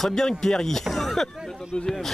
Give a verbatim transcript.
Très bien avec Pierre.